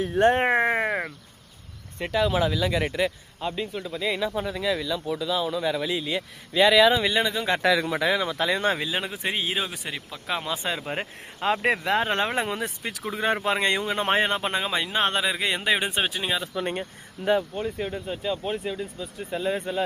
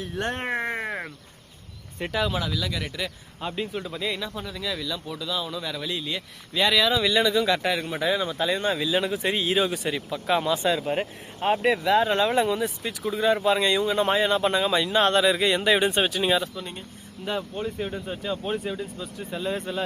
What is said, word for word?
Villain set ஆக மாட்டா villain character அப்படின்னு சொல்லிட்டு பார்த்தீங்கன்னா என்ன பண்ணுறதுங்க, வில்லன் போட்டு தான் ஆகணும், வேறு வழி இல்லையே. வேறு யாரும் வில்லனுக்கும் கரெக்டாக இருக்க மாட்டாங்க, நம்ம தலைவன் தான் வில்லனுக்கும் சரி ஹீரோவுக்கும் சரி பக்கா மாசாக இருப்பார். அப்படியே வேறு லெவலில் அங்கே வந்து ஸ்பீச் கொடுக்குறாரு பாருங்க. இவங்க என்ன மாயா என்ன பண்ணாங்க, என்ன ஆதாரம் இருக்குது, எந்த எவிடன்ஸை வச்சு நீங்கள் அரெஸ்ட் பண்ணீங்க, இந்த போலீஸ் எவிடன்ஸ் வச்சு போலீஸ் எவிடன்ஸ் ஃபஸ்ட்டு செல்லவே செல்ல